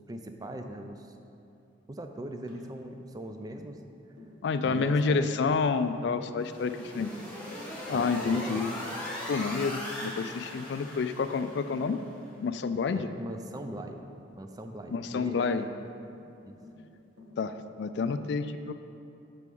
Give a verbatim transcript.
principais, né? Os, os atores ali são, são os mesmos. Ah, então é a mesma direção, tal, só a história que é diferente. Ah, entendi. Pô, maneiro. Eu vou assistir então depois. Qual, qual, qual é o nome? Mansão Bly? Mansão Bly. Mansão Bly. Mansão Bly. Tá, eu até anotei aqui pra